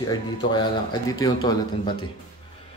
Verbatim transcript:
C R dito, kaya lang, ay dito yung toilet and bath eh.